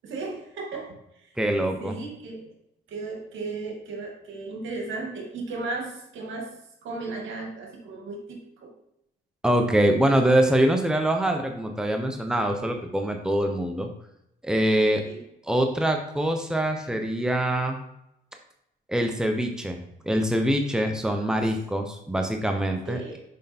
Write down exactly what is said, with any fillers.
Sí. Qué loco. Sí, qué, qué, qué, qué, qué interesante. ¿Y qué más, qué más comen allá, así como muy típico? Ok, bueno, de desayuno serían los hojaldres, como te había mencionado, eso es lo que come todo el mundo. Eh, Ok. Otra cosa sería el ceviche. El ceviche son mariscos, básicamente, Sí.